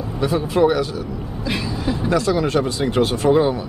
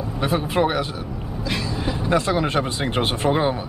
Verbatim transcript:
Fråga, nästa gång du köper ett stringtråd så frågar de